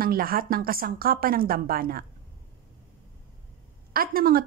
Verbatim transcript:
ng lahat ng kasangkapan ng dambana at ng mga